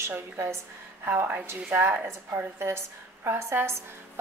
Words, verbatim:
show you guys how I do that as a part of this process.